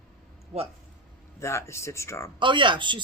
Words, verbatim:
What? That is Stitch Strong. Oh, yeah. She's